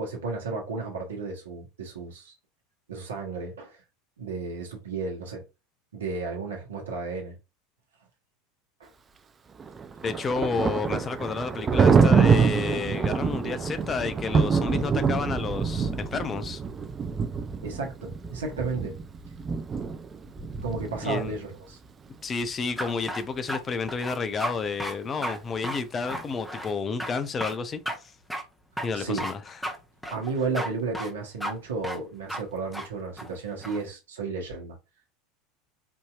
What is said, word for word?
se pueden hacer vacunas a partir de su, de sus, de su sangre, de, de su piel, no sé, de alguna muestra de A D N. De hecho, me hace recordar la película esta de Guerra Mundial Z y que los zombies no atacaban a los enfermos. Exacto, exactamente. Como que pasaban de ellos. Sí, sí, como y el tipo que es el experimento bien arraigado de, no, me voy a inyectar como tipo un cáncer o algo así. Y no le sí. pasa nada. A mí igual la película que me hace mucho, me hace acordar mucho de una situación así es Soy Leyenda.